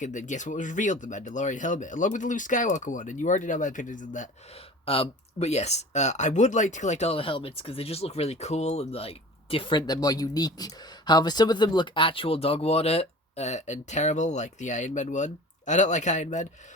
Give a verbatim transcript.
and then guess what was revealed? The Mandalorian helmet, along with the Luke Skywalker one, and you already know my opinions on that. Um, but yes, uh, I would like to collect all the helmets, because they just look really cool, and, like, different and more unique. However, some of them look actual dog water, uh, and terrible, like the Iron Man one. I don't like Iron Man,